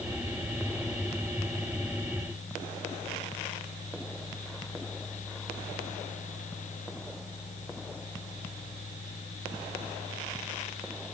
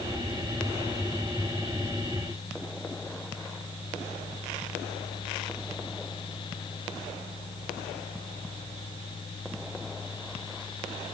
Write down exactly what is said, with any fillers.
(no speech)